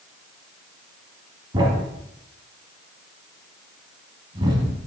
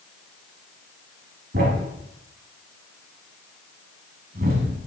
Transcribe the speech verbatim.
(no speech)